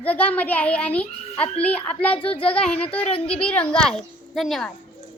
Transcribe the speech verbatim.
जगामध्ये आहे आणि आपली आपला जो जग आहे ना तो रंगीबेरंगी आहे. धन्यवाद.